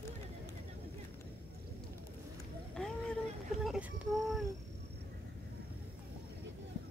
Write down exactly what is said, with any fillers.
Ay, meron palang isa doon.